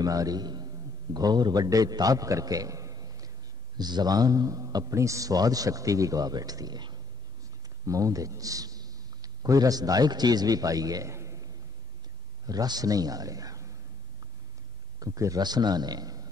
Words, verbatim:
बीमारी घोर वड्डे ताप करके जबान अपनी स्वाद शक्ति भी गवा बैठती है। मुंह दे कोई रसदायक चीज भी पाई है, रस नहीं आ रहा, क्योंकि रसना ने